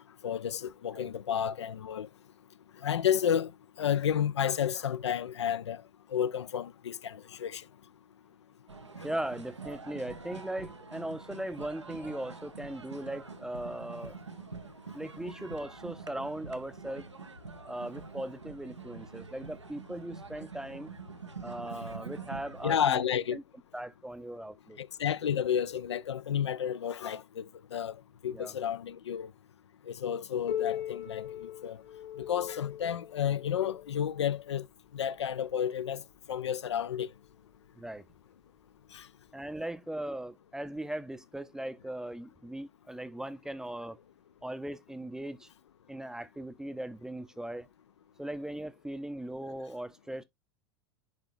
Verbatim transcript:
for just walking in the park and all, and just uh, uh, give myself some time and uh, overcome from these kind of situations. Yeah, definitely. I think like, and also like one thing we also can do like uh like we should also surround ourselves uh, with positive influences, like the people you spend time uh, with have a Yeah, like significant impact on your outlook. exactly the way you're saying, like company matter a lot. Like the, the people Yeah. surrounding you is also that thing. Like you feel, because sometimes uh, you know you get uh, that kind of positiveness from your surrounding. Right. And like uh, as we have discussed, like uh, we like one can uh, always engage in an activity that brings joy. So like when you're feeling low or stressed,